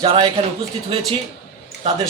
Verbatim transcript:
যারা এখানে উপস্থিত হয়েছি তাদের